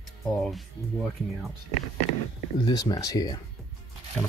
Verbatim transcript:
of working out this mess here. I'm gonna